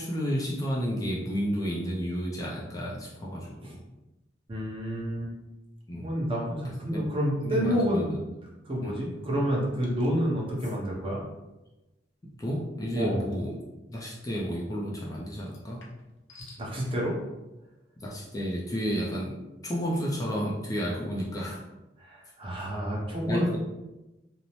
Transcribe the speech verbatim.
탈출을 시도하는 게 무인도에 있는 이유지 않을까 싶어 가지고. 음. 음. 그건 나쁘지 않 근데 그럼 뗏 뗏목은 맞으면은 그 음. 뭐지? 그러면 그 노는 어떻게 만들 거야? 노? 이제 어. 뭐 낚싯대 뭐 이걸로 잘 만들지 않을까? 낚싯대로? 낚싯대 이제 뒤에 약간 초범술처럼 뒤에 알고 보니까 아 총을? 라이프